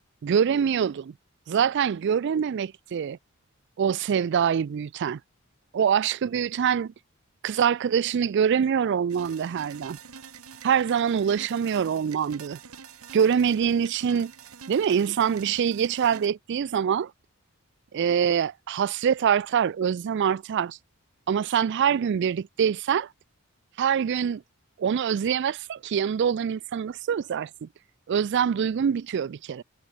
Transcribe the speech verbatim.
Göremiyordun. Zaten görememekti o sevdayı büyüten. O aşkı büyüten kız arkadaşını göremiyor olmandı Herden. Her zaman ulaşamıyor olmandı. Göremediğin için, değil mi? İnsan bir şeyi geç elde ettiği zaman e, hasret artar, özlem artar. Ama sen her gün birlikteysen, her gün onu özleyemezsin ki yanında olan insanı nasıl özlersin? Özlem duygun bitiyor bir kere.